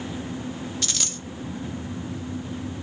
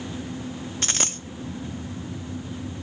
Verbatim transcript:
(no speech)